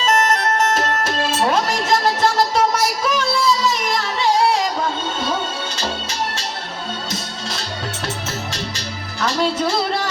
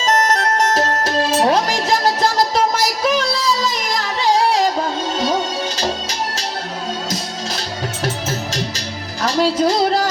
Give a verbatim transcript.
আমি জান জান তোমায় কোলে লইয়া রে বন্ধু আমি জোড়া